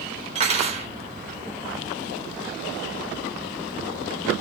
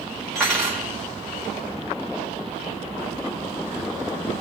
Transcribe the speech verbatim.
(no speech)